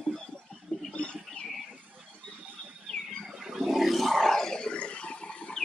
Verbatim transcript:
(no speech)